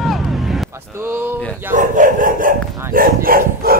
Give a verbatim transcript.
Pas itu yeah. yang anjing